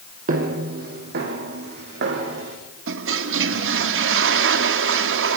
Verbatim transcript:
(no speech)